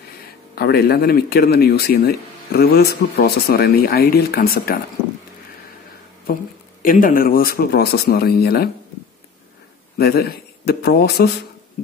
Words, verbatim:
അവിടെ എല്ലാം തന്നെ മിക്കയിടം തന്നെ യൂസ് ചെയ്യുന്നത് റിവേഴ്സിബിൾ പ്രോസസ് എന്ന് പറയുന്ന ഈ ഐഡിയൽ കൺസെപ്റ്റാണ്. അപ്പം എന്താണ് റിവേഴ്സിബിൾ പ്രോസസ് എന്ന് പറഞ്ഞു കഴിഞ്ഞാൽ, അതായത് ദ പ്രോസസ്